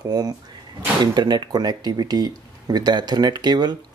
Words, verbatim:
home internet connectivity with the Ethernet cable.